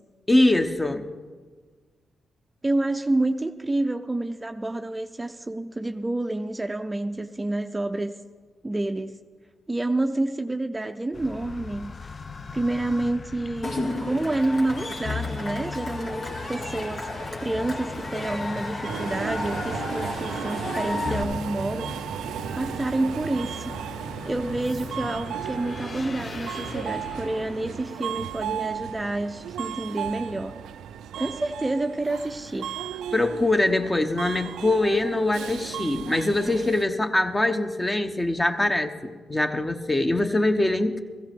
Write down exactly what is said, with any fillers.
Isso. Eu acho muito incrível como eles abordam esse assunto de bullying, geralmente, assim, nas obras deles. E é uma sensibilidade enorme. Primeiramente, como é normalizado, né? Geralmente, pessoas, crianças que têm alguma dificuldade ou pessoas que são diferentes de algum modo, passarem por isso. Eu vejo que é algo que é muito abordado na sociedade coreana e esse filme pode me ajudar a entender melhor. Com certeza eu quero assistir. Procura depois, o nome é Koe no Watashi. Mas se você escrever só A Voz no Silêncio, ele já aparece, já pra você. E você vai ver ele